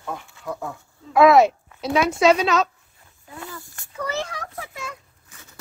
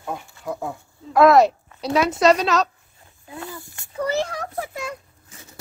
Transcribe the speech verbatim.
Uh, uh, uh. All right, and then seven up. Seven up. Can we help with the